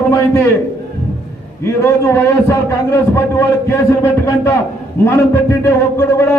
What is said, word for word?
ఈ రోజు వైఎస్ఆర్ కాంగ్రెస్ పార్టీ వాళ్ళు కేసులు పెట్టుకుంటా మనం పెట్టింటే ఒక్కడు కూడా